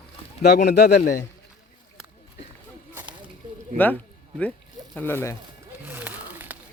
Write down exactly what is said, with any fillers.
ഇതാക്കണം ഇതല്ലേ ഇതാ ഇത് അല്ലല്ലേ